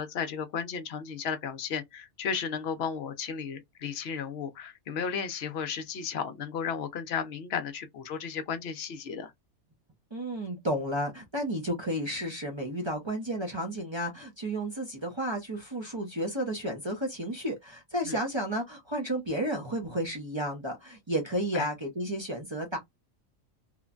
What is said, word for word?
在这个关键场景下的表现，确实能够帮我清理理清人物。有没有练习或者是技巧，能够让我更加敏感的去捕捉这些关键细节的？嗯，懂了。那你就可以试试，每遇到关键的场景呀，就用自己的话去复述角色的选择和情绪，再嗯想想呢，换成别人会不会是一样的？也可以呀，，OK。给这些选择打